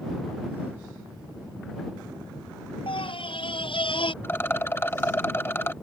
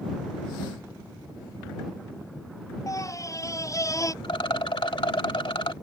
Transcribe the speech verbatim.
(no speech)